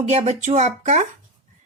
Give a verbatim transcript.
हो गया बच्चों आपका